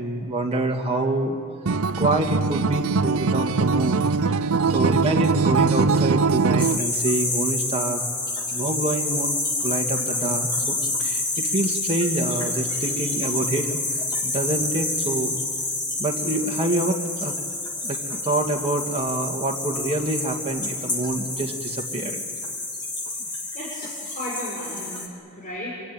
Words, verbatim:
wondered how quiet it would be without the moon. So imagine going outside tonight and seeing only stars, no glowing moon to light up the dark. So it feels strange uh, just thinking about it, doesn't it? So, but you- have you ever uh, like thought about uh, what would really happen if the moon just disappeared? It's hard to imagine, right?